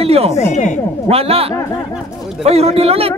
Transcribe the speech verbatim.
Wala. Oy, Rudy Lolet.